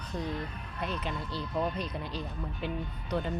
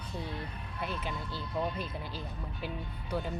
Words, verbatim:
คือพระเอกกับนางเอกเพราะว่าพระเอกกับนางเอกเหมือนเป็นตัวดำ